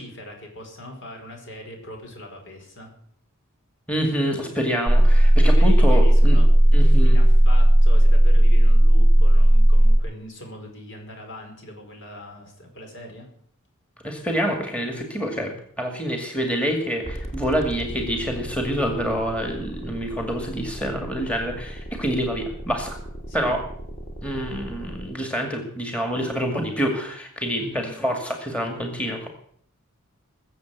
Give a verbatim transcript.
cifera che possano fare una serie proprio sulla papessa. Mh-mh, speriamo. Perché Perché lì appunto mh, capiscono che fine ha mh-mh. fatto, se davvero vive in un loop o non, comunque il suo modo di andare avanti dopo quella, st- quella serie. E speriamo perché nell'effettivo, cioè, alla fine si vede lei che vola via e che dice adesso risolverò, il- non mi ricordo cosa disse, una roba del genere, e quindi lei va via, basta. Sì, Però, mm, giustamente dice no, voglio sapere un po' di più, quindi per forza ci sarà un continuo.